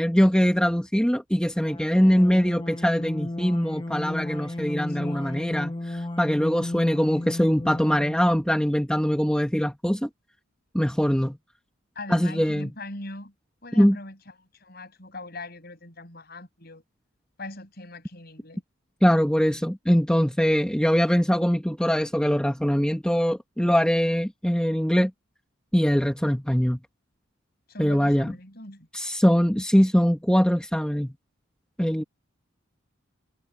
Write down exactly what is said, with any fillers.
yo que traducirlo y que se me quede en el medio pecha de tecnicismos, palabras que no se dirán de alguna manera, para que luego suene como que soy un pato mareado, en plan inventándome cómo decir las cosas, mejor no. Además, Así que... en español puedes mm. aprovechar mucho más tu vocabulario, que lo tendrás más amplio para esos temas que en inglés. Claro, por eso. Entonces, yo había pensado con mi tutora eso, que los razonamientos lo haré en inglés y el resto en español. Pero vaya, son, sí, son cuatro exámenes. El